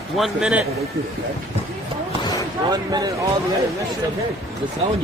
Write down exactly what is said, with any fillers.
One minute. One minute all the intermission.